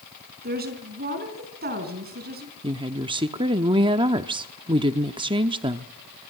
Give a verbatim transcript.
There's one of the thousands that isn't. You had your secret and we had ours. We didn't exchange them.